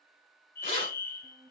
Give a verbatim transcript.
(no speech)